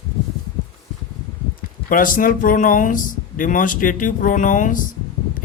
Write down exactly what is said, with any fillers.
Personal pronouns, demonstrative pronouns,